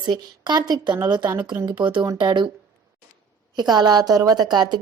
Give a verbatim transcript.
కార్తిక్ తనలో తాను కృంగిపోతూ ఉంటాడు. ఇక అలా ఆ తర్వాత కార్తిక్